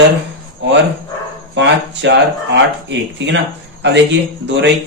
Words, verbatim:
और पांच चार आठ एक, ठीक है ना। अब देखिए दो रही